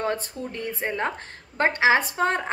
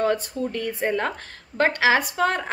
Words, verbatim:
hudies ella. But as far